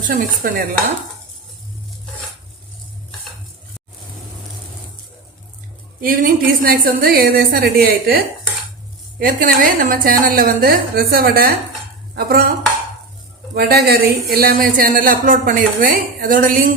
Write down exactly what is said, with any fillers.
Mix பண்ணிடலாம். Evening tea snacks வந்து ஏகദേശம் ready ஆயிட்டு, ஏற்கனவே நம்ம சேனல்ல வந்து ரச வடை அப்புறம் வடகரி எல்லாமே சேனல்ல அப்லோட் பண்ணிடுறேன். அதோட லிங்க்